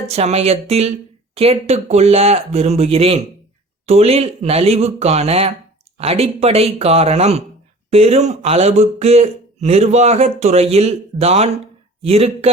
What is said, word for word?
சமயத்தில் கேட்டுக்கொள்ள விரும்புகிறேன். தொழில் நலிவுக்கான அடிப்படை காரணம் பெரும் அளவுக்கு நிர்வாகத்துறையில் தான் இருக்க